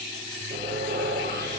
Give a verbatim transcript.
(no speech)